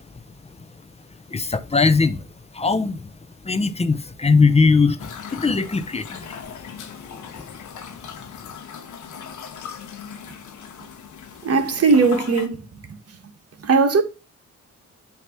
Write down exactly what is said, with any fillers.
It's surprising how many things can be reused with a little creativity. Absolutely. I also